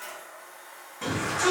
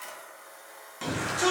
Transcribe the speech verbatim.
(no speech)